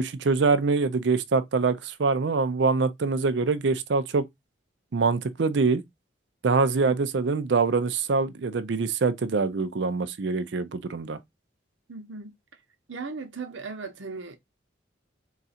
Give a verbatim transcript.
işi çözer mi ya da Gestalt'la alakası var mı? Ama bu anlattığınıza göre Gestalt çok mantıklı değil. Daha ziyade sanırım davranışsal ya da bilişsel tedavi uygulanması gerekiyor bu durumda. Hı hı. Yani tabii evet hani